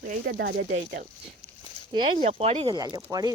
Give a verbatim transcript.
এইটা ধারে দেয় যাও এই যে পড়ি গেল পড়ি